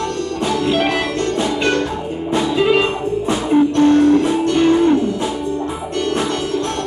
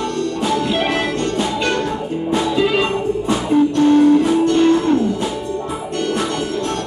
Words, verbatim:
(no speech)